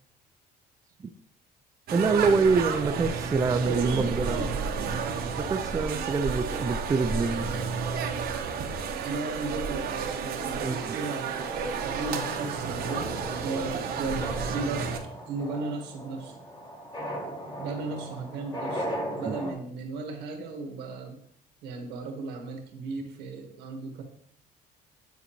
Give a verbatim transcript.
E allora la tessera nell'immobiliare, la tessera non si vede del turismo. الموبايل نفسه بنفسه ده بنفسه حرفيا بنفسه بدأ من من ولا حاجة وبقى يعني بقى رجل أعمال كبير في عنده